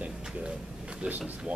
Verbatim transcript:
think uh, this is one.